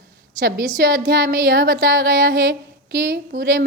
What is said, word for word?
छब्बीसवें अध्याय में यह बताया गया है कि पूरे